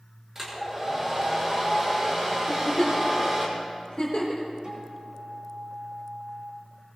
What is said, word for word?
(no speech)